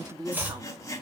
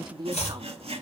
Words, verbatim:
to be a helmet.